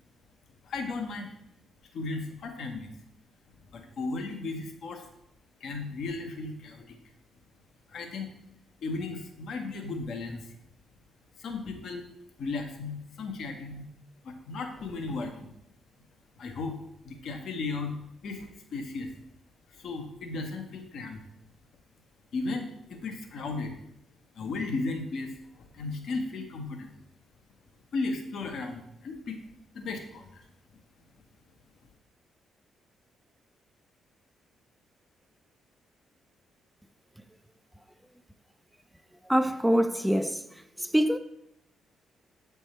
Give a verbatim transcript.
I don't mind students or families, but overly busy spots can really feel chaotic. I think evenings might be a good balance. Some people relaxing, some chatting, but not too many working. I hope the cafe layout is spacious so it doesn't feel cramped. Even if it's crowded, a well designed place can still feel comfortable. We'll explore around and pick the best corner. Of course, yes. Speaking